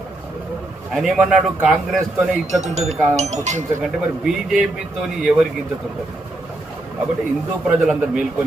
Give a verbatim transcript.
ఆయన ఏమన్నాడు, కాంగ్రెస్తోనే ఇజ్జత్ ఉంటుంది ముస్లింస్ కంటే, మరి బీజేపీతోని ఎవరికి ఇజ్జత్ ఉంటుంది? కాబట్టి హిందూ ప్రజలందరూ మేల్కొని